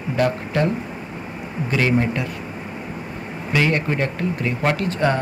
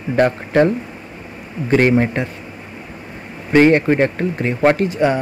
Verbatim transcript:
ductal gray matter, pre-aqueductal gray. What is uh,